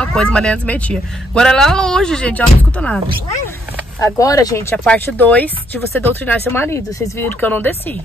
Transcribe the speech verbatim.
Uma coisa, mas antes metia. Agora é lá longe, gente, ela não escuta nada. Agora, gente, a parte dois de você doutrinar seu marido. Vocês viram que eu não desci.